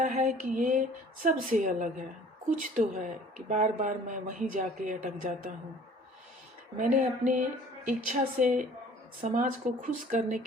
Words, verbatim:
है कि ये सबसे अलग है। कुछ तो है कि बार बार मैं वहीं जाके अटक जाता हूँ। मैंने अपने इच्छा से समाज को खुश करने